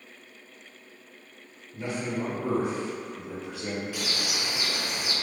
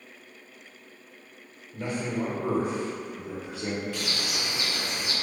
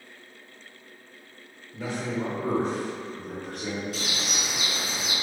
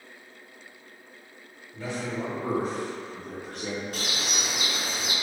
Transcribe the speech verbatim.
Nothing on earth will represent